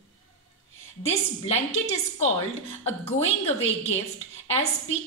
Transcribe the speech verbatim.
This blanket is called a going away gift, as Peter